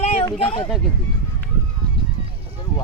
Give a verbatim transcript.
બીજી કથા કીધી